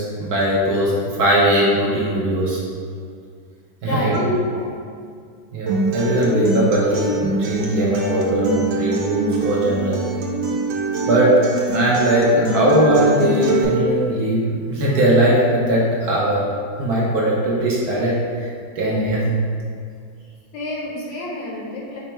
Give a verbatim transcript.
by those five a m routine videos. And yeah, everyone wake up early, drink lemon water, read books or journal. But I'm like, how are they can even live their life in that hour? My productivity started ten a m. Same, same here, Ritik.